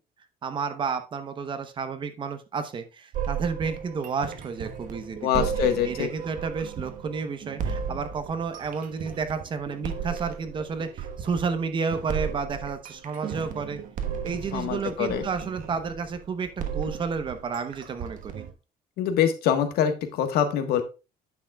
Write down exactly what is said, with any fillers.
আমার বা আপনার মতো যারা স্বাভাবিক মানুষ আছে, তাদের ব্রেইন কিন্তু ওয়াশড হয়ে যায় খুব ইজিলি। তো ওয়াশড হয়ে যায়, এইটা ঠিক। কিন্তু একটা বেশ লক্ষণীয় বিষয়। আবার কখনো এমন জিনিস দেখাচ্ছে মানে মিথ্যাচার কিন্তু আসলে সোশ্যাল মিডিয়ায়ও করে বা দেখা যাচ্ছে সমাজেও করে। এই জিনিসগুলো সমাজে করে। কিন্তু আসলে তাদের কাছে খুবই একটা কৌশলের ব্যাপার আমি যেটা মনে করি। কিন্তু বেশ চমৎকার একটি কথা আপনি বল